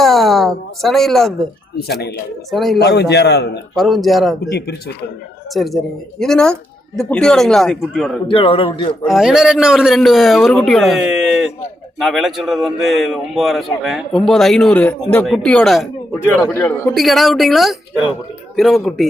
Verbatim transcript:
சனை இல்லாதது. சனை இல்லாதது. சனை இல்லாத. பருவம் சேராதுங்க. பருவம் சேராது. குட்டியை பிரிச்சு வைக்கிறதுங்க. சரி சரிங்க. இதுனா இது குட்டியோடங்களா? குட்டியோட. குட்டியோட ஒரு குட்டி. என்ன ரேட்னா வருது ரெண்டு ஒரு குட்டியோட? நான் விலை சொல்றது வந்து ஒன்பதாயிரம் சொல்றேன். ஒன்பது ஐநூறு. இந்த குட்டியோட. குட்டியோட குட்டியோட. குட்டி கடா குட்டிங்களா? பிறவை குட்டி. பிறவை குட்டி.